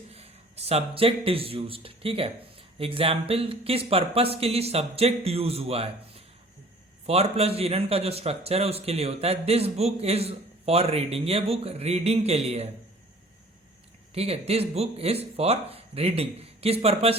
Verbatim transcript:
Subject is used, ठीक है। Example, किस पर्पस के लिए सब्जेक्ट यूज हुआ है। फॉर प्लस जीरन का जो स्ट्रक्चर है उसके लिए होता है this book is for reading, ये बुक रीडिंग के लिए है, ठीक है। This book is for reading, किस पर्पस